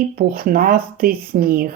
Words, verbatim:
пухнастий сніг.